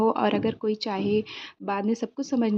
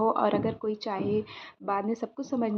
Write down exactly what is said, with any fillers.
और अगर कोई चाहे बाद में सब कुछ समझ